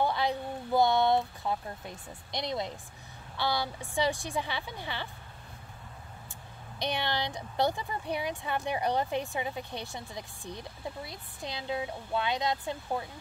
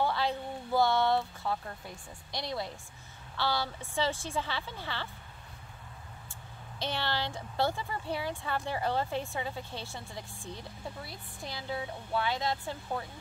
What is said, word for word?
I love cocker faces. Anyways, um, so she's a half and half. And both of her parents have their O F A certifications that exceed the breed standard. Why that's important